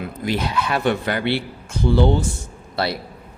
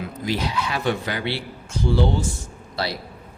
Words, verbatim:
we have a very close like